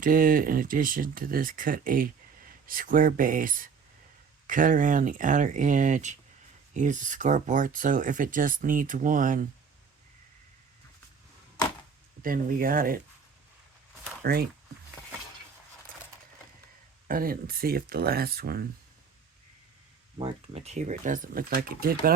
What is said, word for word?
do, in addition to this, cut a square base. Cut around the outer edge. Use the scoreboard, so if it just needs one, then we got it, right? I didn't see if the last one marked my T-Bird. It doesn't look like it did, but